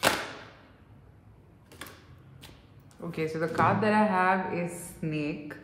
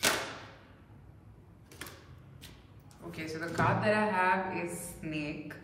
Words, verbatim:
Okay, so the card that I have is Snake.